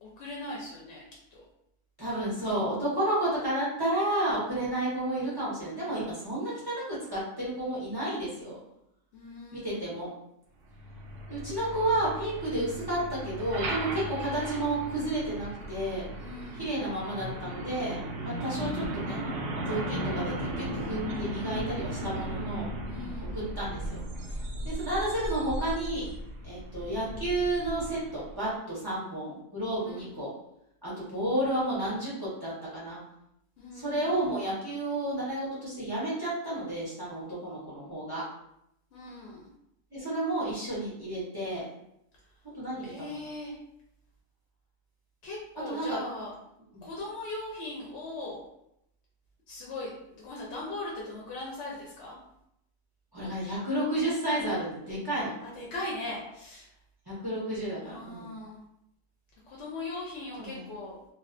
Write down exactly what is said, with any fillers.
送れないですよね、きっと。多分そう、男の子とかだったら送れない子もいるかもしれない。でも今そんな汚く使ってる子もいないですよ、見てても。うちの子はピンクで薄かったけど、でも結構形も崩れてなくて綺麗なままだったので、まあ、多少ちょっとね雑巾とかでキュッキュッて踏んで磨いたりはしたものの送ったんですよ。でそのランドセルの他に、えっと、野球のセット、バットさんぼん、グローブにこ、あとボールはもう何十個ってあったかな。それをもう野球を習い事としてやめちゃったので、下の男の子の方が。でそれも一緒に入れて、あと何かな、えー、結構じゃあ子供用品をすごい、ごめんなさい、段ボールってどのくらいのサイズですか？これがひゃくろくじゅうサイズあるんで、でかい。あ、でかいね。ひゃくろくじゅうだから。子供用品を結構